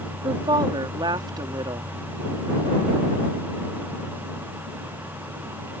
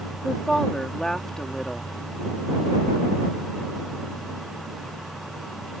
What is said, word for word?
Her father laughed a little.